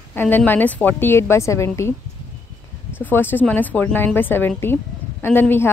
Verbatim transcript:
and then minus forty-eight by seventy. So first is minus forty-nine by seventy, and then we have